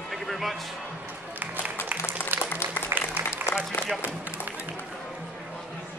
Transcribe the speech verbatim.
Thank you very much.